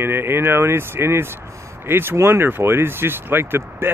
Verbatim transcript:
And, you know, and it's, and it's, it's wonderful. It is just like the best.